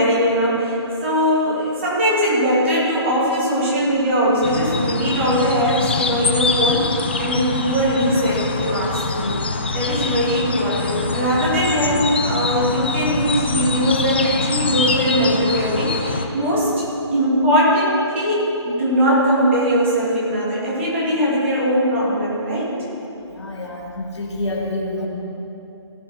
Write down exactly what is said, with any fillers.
you know. So sometimes it's better to off your social media also. Just delete all the apps you know, in your phone and do a reset fast. That is very important. And other than that, uh, you can use videos that actually good for your mental well-being. Most importantly, do not compare yourself with another. Everybody has their own problem, right? Yeah, yeah, I completely agree with